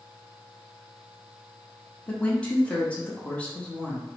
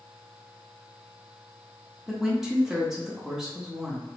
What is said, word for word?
But when two-thirds of the course was won,